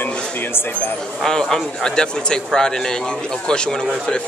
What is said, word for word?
in the in-state battle? Um, I'm, I definitely take pride in it, and you, of course, you want to win for the